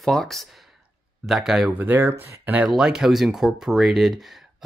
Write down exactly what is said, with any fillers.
Fox, that guy over there. And I like how he's incorporated